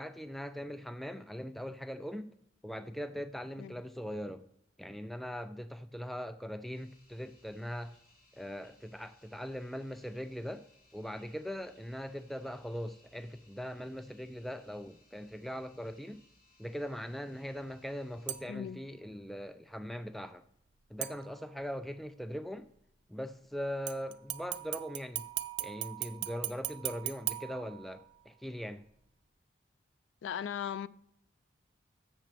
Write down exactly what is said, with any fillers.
بتاعتي انها تعمل حمام، علمت اول حاجه الام، وبعد كده ابتديت تعلم مم. الكلاب الصغيره. يعني ان انا بديت احط لها كراتين، ابتديت انها آه، تتع... تتعلم ملمس الرجل ده. وبعد كده انها تبدا بقى خلاص عرفت ده ملمس الرجل ده، لو كانت رجلها على الكراتين ده كده معناه ان هي ده المكان اللي المفروض تعمل مم. فيه ال- الحمام بتاعها. ده كانت اصعب حاجه واجهتني في تدريبهم. بس آه، بعرف ادربهم يعني. يعني انت جر- جربتي تدربيهم قبل كده ولا؟ احكي لي يعني. لا انا